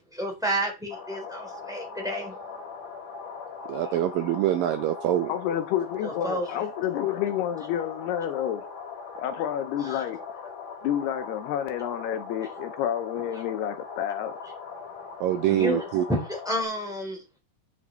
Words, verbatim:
Little five peak this on snack today. Yeah, I think I'm gonna do me a nice little fold. I'm gonna put me one. I'm gonna put me one together tonight though. I probably do like do like a hundred on that bitch. It probably win me like a thousand. Oh, damn. Um,